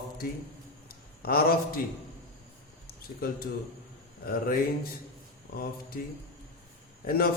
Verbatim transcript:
of t, r of t is equal to uh, range of t, n of